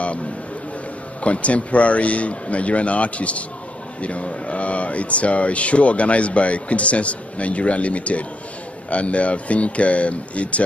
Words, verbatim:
Um, contemporary Nigerian artists. You know, uh, it's a show organized by Quintessence Nigeria Limited, and uh, I think um, it. Uh,